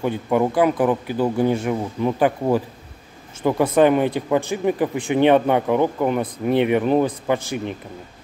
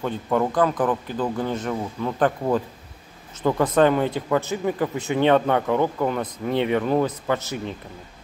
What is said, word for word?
Ходит по рукам, коробки долго не живут. Ну так вот, что касаемо этих подшипников, еще ни одна коробка у нас не вернулась с подшипниками.